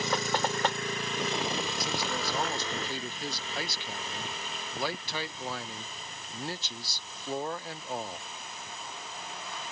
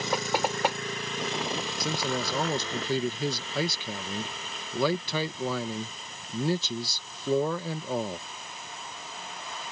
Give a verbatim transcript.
Simpson has almost completed his ice cavern, light type lining, niches, floor and all.